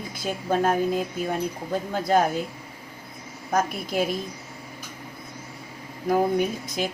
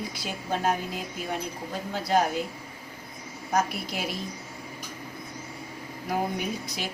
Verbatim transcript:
શેક બનાવીને પીવાની ખૂબ જ મજા આવે. પાકી કેરીનો મિલ્ક શેક